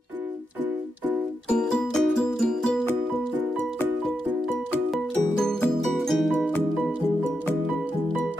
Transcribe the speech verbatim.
(no speech)